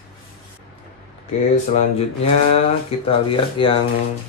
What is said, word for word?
Oke, selanjutnya kita lihat yang